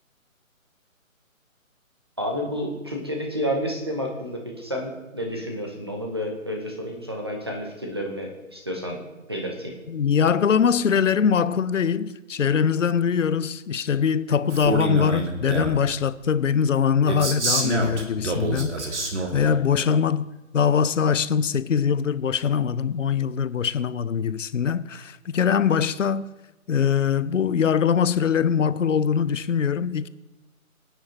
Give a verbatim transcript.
Abi bu Türkiye'deki yargı sistemi hakkında peki sen ne düşünüyorsun? Onu bir önce sorayım, sonra ben kendi fikirlerimi istiyorsan belirteyim. Yargılama süreleri makul değil. Çevremizden duyuyoruz. İşte bir tapu davam var. Dedem yeah. başlattı. Benim zamanımda hala devam ediyor gibisinden. Veya boşanma davası açtım. sekiz yıldır boşanamadım. on yıldır boşanamadım gibisinden. Bir kere en başta e, bu yargılama sürelerinin makul olduğunu düşünmüyorum. İlk